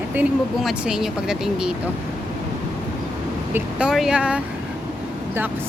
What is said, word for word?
Ito yung bubungad sa inyo pagdating dito. Victoria Docks